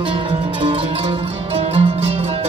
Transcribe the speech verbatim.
(no speech)